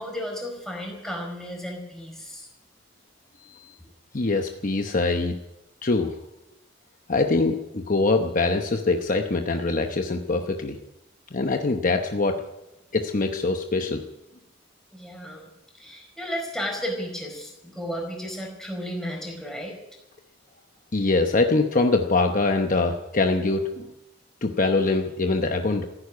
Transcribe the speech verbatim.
How they also find calmness and peace. Yes, peace, I true. I think Goa balances the excitement and relaxation perfectly. And I think that's what it's makes so special. Yeah. You know, let's start the beaches. Goa beaches are truly magic, right? Yes, I think from the Baga and the Kalangut to Palolem, even the Agon